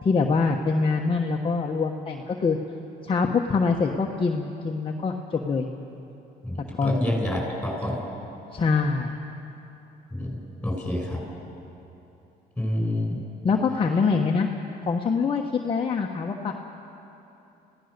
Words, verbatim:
ที่แบบว่าเป็นงานมั่นแล้วก็รวมแต่งก็คือเช้าปุ๊บทำอะไรเสร็จก็กินกินแล้วก็จบเลยตัดพอแยกย้ายพักผ่อนใช่โอเคครับอืมแล้วก็ผ่านเรื่องอะไรไหมนะของชำร่วยคิดแล้วยังคะว่าปะ